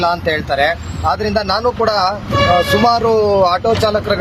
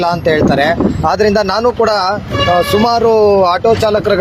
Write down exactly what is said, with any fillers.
ಅಂತ ಹೇಳ್ತಾರೆ. ಆದ್ರಿಂದ ನಾನು ಕೂಡ ಸುಮಾರು ಆಟೋ ಚಾಲಕರ